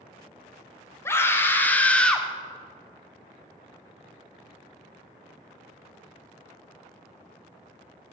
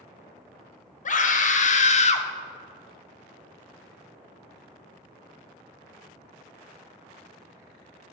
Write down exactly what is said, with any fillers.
(no speech)